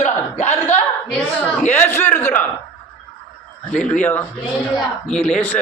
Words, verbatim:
யாருக்கா? இயேசு இருக்கிறார். அல்லேலூயா. நீ லேச